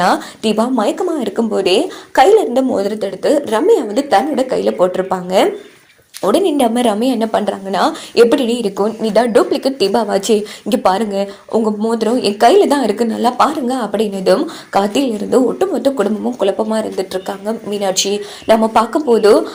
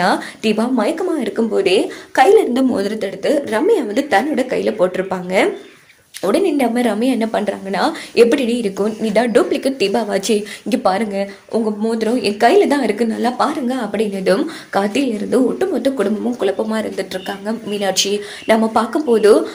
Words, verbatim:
தீபா மயக்கமா இருக்கும் போதே கையில இருந்த மோதிரத்தை எடுத்து ரம்யா வந்து தன்னோட கையில போட்டிருப்பாங்க. உடனே நம்ம ரம்யா என்ன பண்ணுறாங்கன்னா, எப்படி இருக்கும் நீ தான் டூப்ளிகேட் தீபாவாச்சு, இங்கே பாருங்கள் உங்கள் மோதிரம் என் கையில் தான் இருக்குது நல்லா பாருங்க அப்படின்னதும் கார்த்தியிலிருந்து ஒட்டுமொத்த குடும்பமும் குழப்பமாக இருந்துட்டு இருக்காங்க மீனாட்சி. நம்ம பார்க்கும் போது